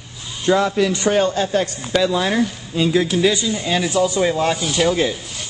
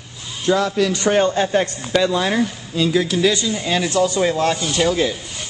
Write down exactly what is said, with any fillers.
Drop-in Trail F X bed liner in good condition, and it's also a locking tailgate.